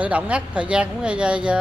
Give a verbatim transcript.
tự động ngắt thời gian cũng